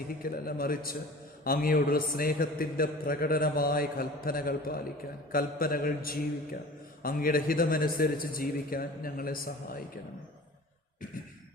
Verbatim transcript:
സ്നേഹിക്കലല്ല, മറിച്ച് അങ്ങയോടുള്ള സ്നേഹത്തിൻ്റെ പ്രകടനമായ കൽപ്പനകൾ പാലിക്കാൻ, കൽപ്പനകൾ ജീവിക്കാൻ, അങ്ങയുടെ ഹിതമനുസരിച്ച് ജീവിക്കാൻ ഞങ്ങളെ സഹായിക്കണം.